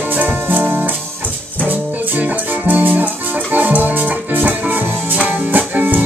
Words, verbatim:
(no speech)